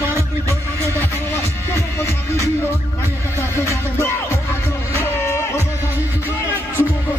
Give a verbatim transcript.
Para